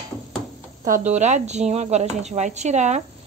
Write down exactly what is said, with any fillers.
Tá douradinho, agora a gente vai tirar